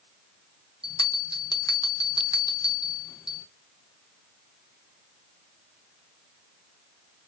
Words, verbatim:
(no speech)